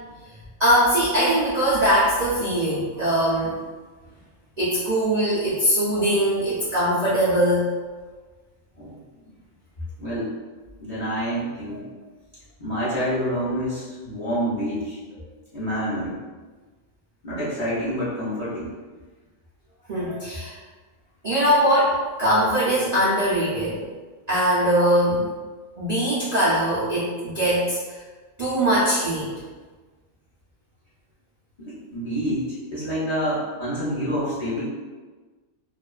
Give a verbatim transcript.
Uh, see, I think because that's the feeling. Um, it's cool, it's soothing, it's comfortable. Well, then I think my childhood home is warm beach environment. Not exciting but comforting. Hmm. You know what? Comfort is underrated, and um, beige color it gets too much hate. Beach is like the unsung hero of stability.